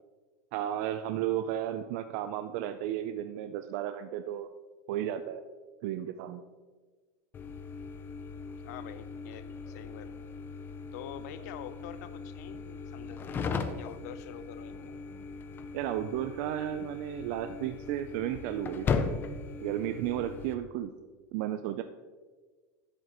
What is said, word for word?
हाँ, और हम लोगों का यार इतना काम वाम तो रहता ही है कि दिन में दस बारह घंटे तो हो ही जाता है स्क्रीन के सामने। हाँ भाई, ये सही बात है। तो भाई क्या आउटडोर का कुछ नहीं समझा कि आउटडोर शुरू करूँ या क्या? यार आउटडोर का यार मैंने लास्ट वीक से स्विमिंग चालू की। गर्मी इतनी हो रखी है बिल्कुल, तो मैंने सोचा